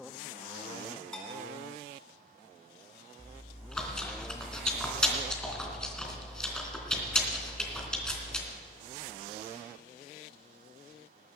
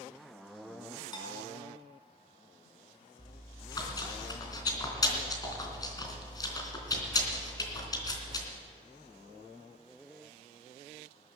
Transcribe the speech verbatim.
(no speech)